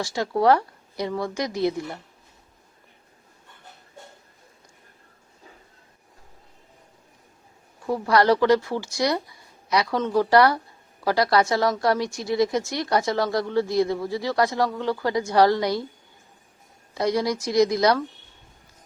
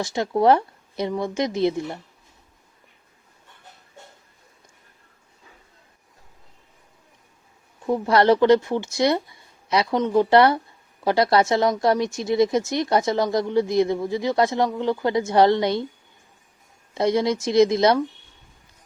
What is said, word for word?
দশটা কোয়া এর মধ্যে দিয়ে দিলাম। খুব ভালো করে ফুটছে। এখন গোটা কটা কাঁচা লঙ্কা আমি চিড়ে রেখেছি, কাঁচা লঙ্কাগুলো দিয়ে দেবো। যদিও কাঁচা লঙ্কাগুলো খুব একটা ঝাল নেই, তাই জন্য চিড়ে দিলাম।